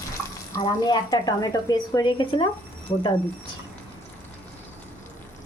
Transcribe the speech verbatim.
আর আমি একটা tomato paste করে রেখেছিলাম, ওটাও দিচ্ছি।